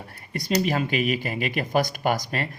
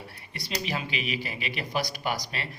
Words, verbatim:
इसमें भी हम ये कहेंगे कि फ़र्स्ट पास में